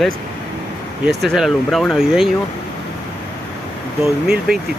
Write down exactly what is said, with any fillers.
Y este es el alumbrado navideño dos mil veintitrés.